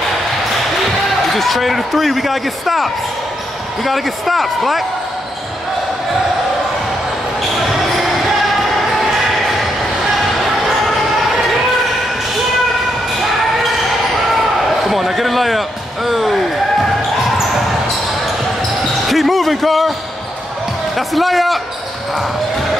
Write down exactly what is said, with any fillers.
We just traded a three. We gotta get stops. We gotta get stops, Black. Come on, now get a layup. Oh. Keep moving, Carr. That's the layup.